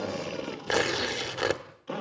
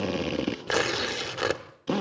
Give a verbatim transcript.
(no speech)